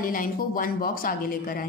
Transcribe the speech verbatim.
Line को one box आगे लेकर आए।